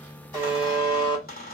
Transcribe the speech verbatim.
(no speech)